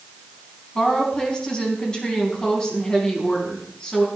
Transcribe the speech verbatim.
Varro placed his infantry in close and heavy order, so